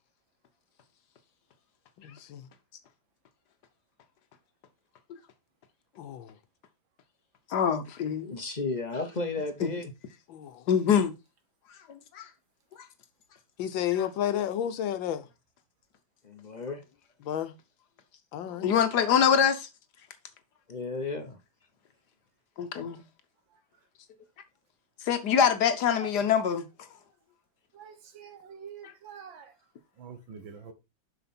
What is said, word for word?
Let's see. Oh. Oh, bitch. Shit, I play that bitch. Oh. He said he'll play that. Who said that? Blur. Blur. All right. You want to play Uno with us? Yeah, yeah. Okay. Simp, you got to back channel me your number. What's your card? I'm finna get out.